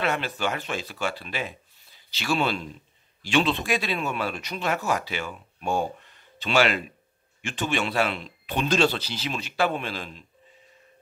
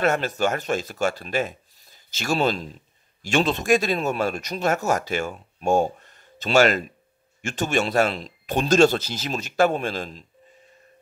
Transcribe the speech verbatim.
하면서 할 수가 있을 것 같은데 지금은 이 정도 소개해드리는 것만으로 충분할 것 같아요. 뭐 정말 유튜브 영상 돈 들여서 진심으로 찍다 보면은